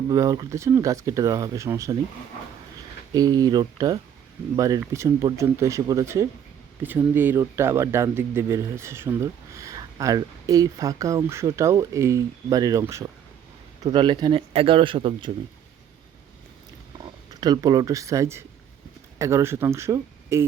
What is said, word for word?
ব্যবহার করতেছেন গাছ কেটে দেওয়া হবে, সমস্যা নেই। এই রোডটা বাড়ির পিছন পর্যন্ত এসে পড়েছে, পিছন দিয়ে এই রোডটা আবার ডান দিক দিয়ে বের হয়েছে সুন্দর। আর এই ফাঁকা অংশটাও এই বাড়ির অংশ। টোটাল এখানে এগারো শতক জমি, টোটাল প্লটের সাইজ এগারো শতাংশ। এই